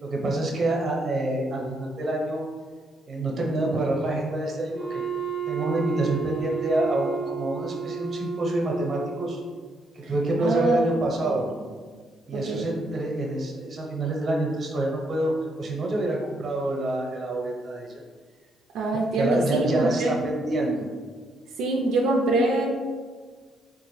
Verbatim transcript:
Lo que pasa es que a- eh, al final del año eh, no termino de cuadrar la agenda de este año porque tengo una invitación pendiente a, a un- como a una especie de un simposio de matemáticos que tuve que aplazar el año Ah, pasado. Y eso es, ok. entre, en es, es a finales del año, entonces todavía no puedo, o si no, ya hubiera comprado la, la boleta de ella. Ah, Ya entiendo. la, ya, Sí, ya la está compré. vendiendo. Sí, yo compré